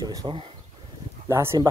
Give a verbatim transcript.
여기서 나하신